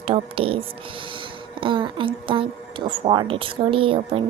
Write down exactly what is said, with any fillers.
top taste uh, and I afford it. Slowly opened